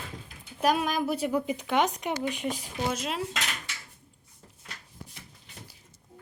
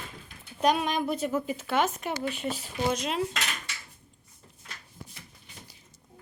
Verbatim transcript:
Там має бути або підказка, або щось схоже.